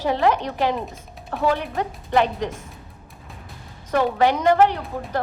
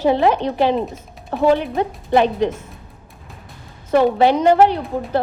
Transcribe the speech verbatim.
you can hold it with like this. So whenever you put the